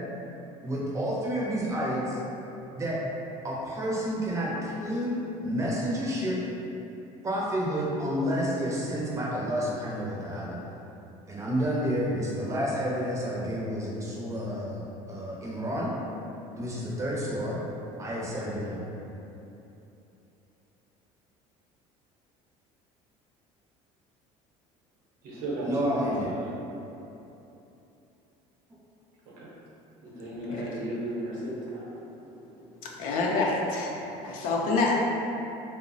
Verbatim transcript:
with all three of these ayats that a person cannot claim messengership, prophethood, unless they're sent by Allah subhanahu wa ta'ala. And I'm done there. This is the last evidence I gave was in Surah uh, Imran, which is the third surah, ayat seventy-one. You still got no idea. Okay. I got it. I felt the net.